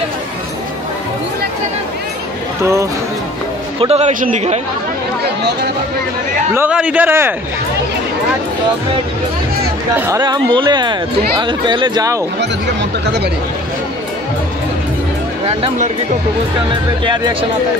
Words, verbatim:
तो photo collection दिख रहा है। ब्लॉगर इधर है। अरे हम बोले हैं तुम आगे पहले जाओ। रैंडम लड़की को प्रपोज करने पे क्या रिएक्शन आता है?